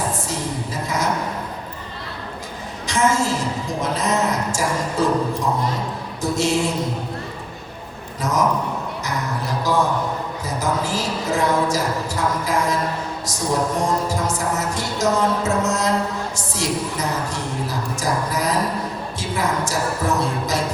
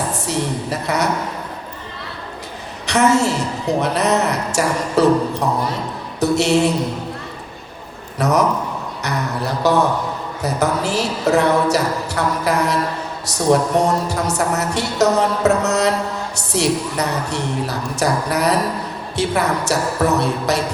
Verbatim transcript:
สี่นะคะให้หัวหน้าจำกลุ่มของตัวเองเนาะอ่าแล้วก็แต่ตอนนี้เราจะทำการสวดมนต์ทำสมาธิก่อนประมาณสิบนาทีหลังจากนั้นพี่พรามจะปล่อยไป